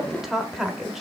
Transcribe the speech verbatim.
top package.